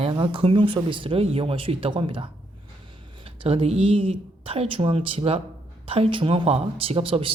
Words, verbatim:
다양한 금융 서비스를 이용할 수 있다고 합니다. 자, 근데 이 탈중앙 지갑, 탈중앙화 지갑 서비스